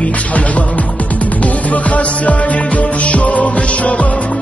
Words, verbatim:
میطلبم، بوف خسته اگه گم شو بشوم.